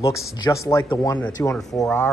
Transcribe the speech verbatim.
Looks just like the one in the two hundred four R.